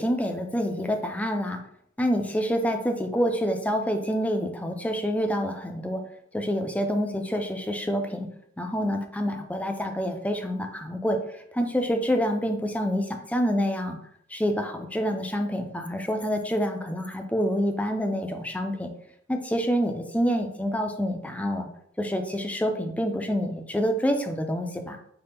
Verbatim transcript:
已经给了自己一个答案啦。那你其实在自己过去的消费经历里头确实遇到了很多，就是有些东西确实是奢品，然后呢它买回来价格也非常的昂贵，但确实质量并不像你想象的那样是一个好质量的商品，反而说它的质量可能还不如一般的那种商品。那其实你的经验已经告诉你答案了，就是其实奢品并不是你值得追求的东西吧。